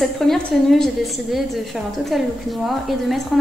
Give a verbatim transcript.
Cette première tenue, j'ai décidé de faire un total look noir et de mettre en